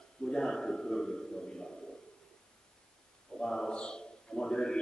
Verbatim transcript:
Hogyan átjuk körülötte a világot? A válasz a nagy